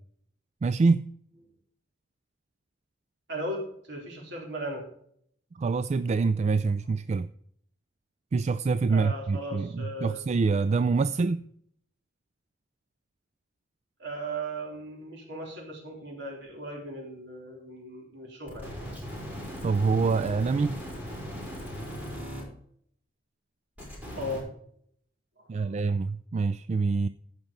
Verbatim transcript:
ماشي. انا قلت في شخصيه في دماغي انا. خلاص ابدأ انت، ماشي مفيش مشكلة. في شخصية في دماغك، آه خلاص. ماشي. آه شخصية ده ممثل؟ آه مش ممثل، بس ممكن يبقى قريب من ال- من من الشهرة يعني. طب هو إعلامي؟ اه. إعلامي ماشي. بي...